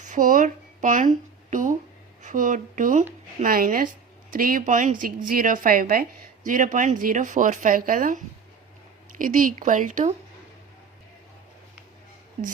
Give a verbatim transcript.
four point two four two minus three point six zero five by zero point zero four five కదా, ఇది equal to